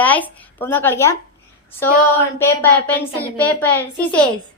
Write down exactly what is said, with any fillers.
Guys, അപ്പോൾ ഒന്ന് കളിക്കാം. Zone paper pencil paper scissors.